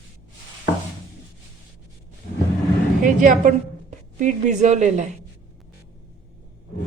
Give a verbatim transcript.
हे जे आपण पीठ भिजवलेलं आहे